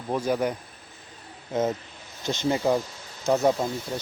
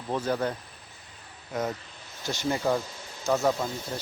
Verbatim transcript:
बहुत ज़्यादा है। चश्मे का ताज़ा पानी फ्रेश